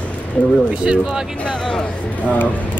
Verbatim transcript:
They really we do. should vlog in the um. Uh,